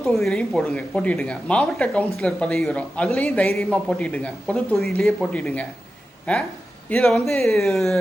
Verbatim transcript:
தொகுதியிலையும் போடுங்க, போட்டிடுங்க. மாவட்ட கவுன்சிலர் பதவி வரும், அதுலேயும் தைரியமாக போட்டிடுங்க. பொது தொகுதியிலேயே போட்டிடுங்க. இதில் வந்து